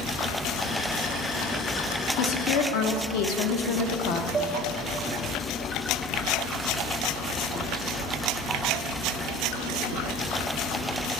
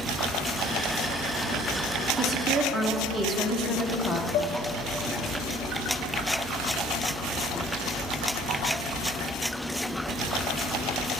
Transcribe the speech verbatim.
He secured Arnold's case from the trim of the car.